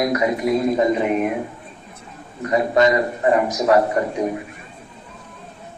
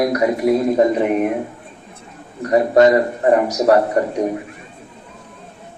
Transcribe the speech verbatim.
घर के लिए ही निकल रहे हैं, घर पर आराम से बात करते हैं।